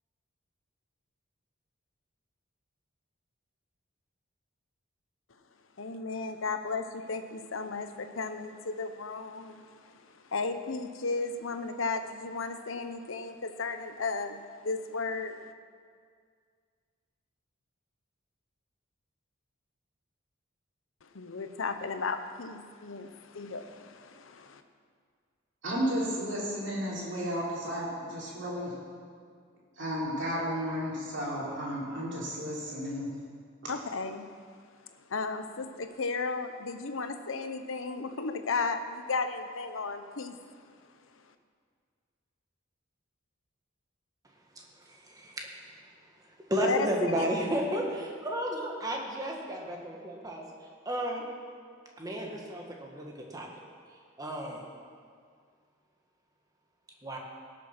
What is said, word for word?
Amen. God bless you. Thank you so much for coming to the room. Hey, Peaches, woman of God, did you want to say anything concerning uh, this word? We're talking about peace being still. I'm just listening as well because I just really um, got on, so um, I'm just listening. Okay. Um, Sister Carol, did you want to say anything, woman of God? You got anything on peace? Blessings, everybody. Oh, I just got back on Clubhouse. Um, man, this sounds like a really good topic. Um, wow.